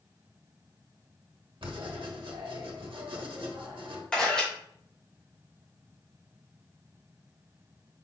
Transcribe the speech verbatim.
(no speech)